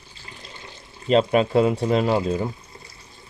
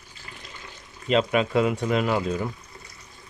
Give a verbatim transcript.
yaprak kalıntılarını alıyorum.